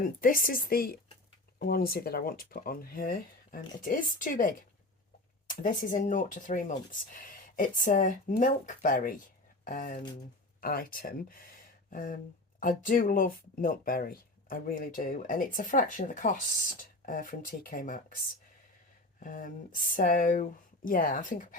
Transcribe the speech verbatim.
This is the onesie that I want to put on her. Um, it is too big. This is in naught to three months. It's a Milkberry um, item. Um, I do love Milkberry. I really do. And it's a fraction of the cost uh, from T K Maxx. Um, so, yeah, I think I